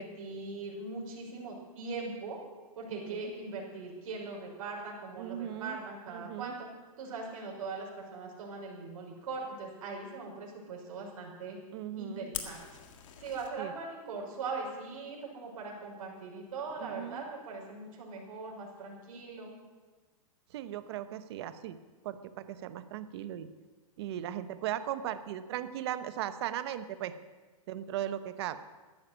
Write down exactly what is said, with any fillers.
invertir muchísimo tiempo, porque hay que invertir quién lo reparta, cómo lo Ujú, repartan, cada ujú. cuánto. Tú sabes que no todas las personas toman el mismo licor, entonces ahí se va un presupuesto bastante Ujú. interesante. Si va a ser algo Sí. de licor suavecito, como para compartir y todo, la verdad Ujú. me parece mucho mejor, más tranquilo. Sí, yo creo que sí, así, porque para que sea más tranquilo y y la gente pueda compartir tranquilam o sea, sanamente, pues, dentro de lo que cabe.